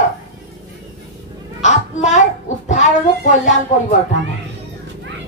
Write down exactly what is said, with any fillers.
आत्मार उद्धार और कल्याण करिबर कामत